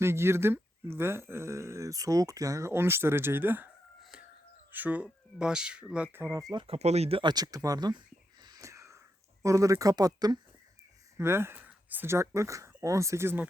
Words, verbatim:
girdim ve e, soğuktu yani on üç dereceydi. Şu başla taraflar kapalıydı, açıktı pardon. Oraları kapattım ve sıcaklık on sekiz